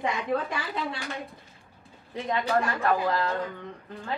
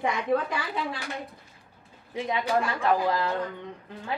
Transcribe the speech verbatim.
xà chưa có trái cả năm đi. Đi ra coi mãn cầu uh, mấy